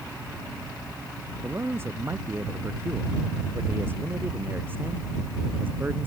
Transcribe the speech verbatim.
He learns it might be able to procure, but he is limited in their extent, as burdens